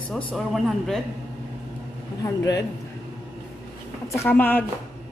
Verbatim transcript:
pesos or one hundred. one hundred. At saka mag